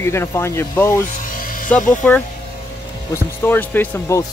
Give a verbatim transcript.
You're gonna find your Bose subwoofer with some storage space on both